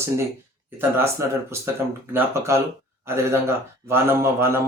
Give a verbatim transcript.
ఇతను రాసినటువంటి పుస్తకం జ్ఞాపకాలు, అదేవిధంగా వానమ్మ వానమ్మ